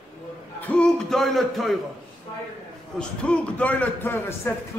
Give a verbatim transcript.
Tu Gdoile Torah. Because Tu Gdoile Torah set